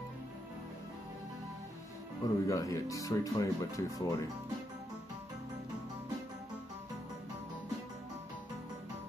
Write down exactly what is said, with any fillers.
What do we got here? three twenty by two forty.